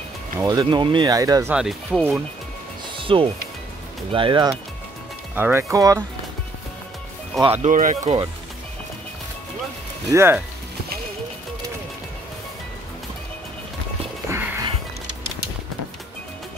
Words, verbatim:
Oh, dit nou meer, dat is aan die phone. Zo. Zie je dat? A record? Oh, do record. Yeah.